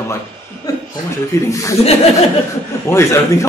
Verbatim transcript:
I'm like, how much are you feeding? Why is everything